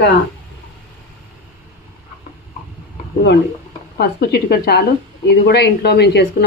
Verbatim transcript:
ఇదిగోండి పసుపు చిటికెడు చాలు. ఇది కూడా ఇంట్లో మేము చేసుకున్న